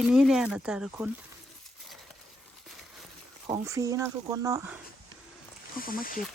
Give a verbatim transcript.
นี้เนี่ยนะจ๊ะทุกคนของฟรีเนาะทุกคนเนาะเขาก็มาเก็บ